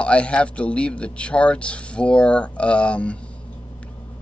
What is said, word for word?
I have to leave the charts for um,